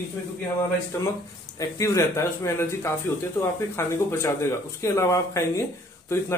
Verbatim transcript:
बीच में, क्योंकि हमारा स्टमक एक्टिव रहता है, उसमें एनर्जी काफी होती है, तो आपके खाने को बचा देगा। उसके अलावा आप खाएंगे तो इतना